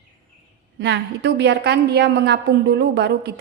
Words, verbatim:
Nah, itu biarkan dia mengapung dulu baru kita